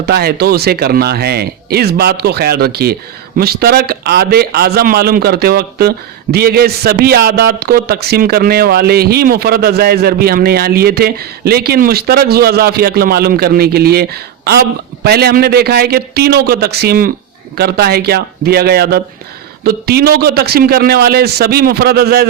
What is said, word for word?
पता है तो उसे करना है। इस बात को ख्याल रखिए। मुश्तरक आदे आज़म मालूम करते वक्त दिए गए सभी आदात को तकसीम करने वाले ही मुफरद अज़ाए ज़रबी हमने यहाँ लिए थे, लेकिन मुश्तरक ज़ु अज़ाफ़ी अक्ल मालूम करने के लिए अब पहले हमने देखा है कि तीनों को तकसीम करता है क्या दिया गया आदत, तो तीनों को तकसीम करने वाले सभी मुफरद अज़ाए